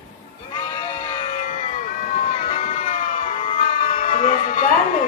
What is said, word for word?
Jest garnek.